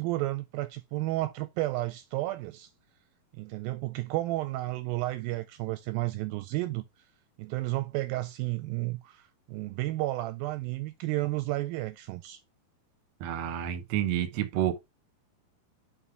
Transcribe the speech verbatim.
segurando para tipo não atropelar histórias, entendeu? Porque como na, no live action vai ser mais reduzido, então eles vão pegar assim um, um bem bolado anime criando os live actions. Ah, entendi. Tipo,